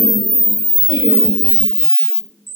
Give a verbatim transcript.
(no speech)